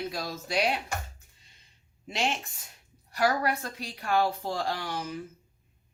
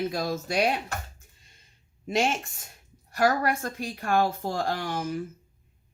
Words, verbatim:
goes that. Next, her recipe called for um